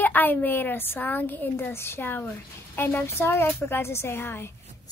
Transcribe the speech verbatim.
I made a song in the shower, and I'm sorry I forgot to say hi.